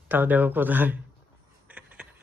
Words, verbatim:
তাও দেখো কোথায়